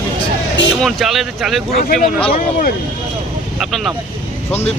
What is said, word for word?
কেমন চালের চালের গুঁড়ো কেমন? আপনার নাম? সন্দীপ।